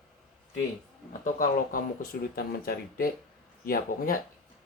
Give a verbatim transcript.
D. Atau kalau kamu kesulitan mencari D, ya pokoknya